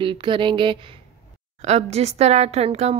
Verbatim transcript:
Complete करेंगे। अब जिस तरह ठंड का